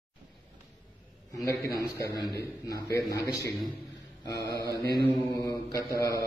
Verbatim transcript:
అందరికీ నమస్కారం అండి. నా పేరు నాగశ్రీని. నేను గత